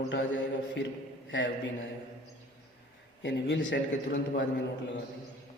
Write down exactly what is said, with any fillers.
Note आ जाएगा, फिर have been आएगा, यानी विल सेड के तुरंत बाद में नोट लगा देंगे।